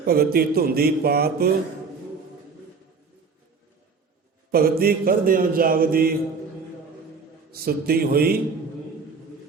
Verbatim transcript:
ਭਗਤੀ ਧੁੰਦੀ ਪਾਪ, ਭਗਤੀ ਕਰਦਿਆਂ ਜਾਗਦੀ ਸੁੱਤੀ ਹੋਈ